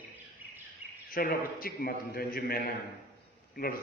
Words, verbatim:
Solo chik matum donju mena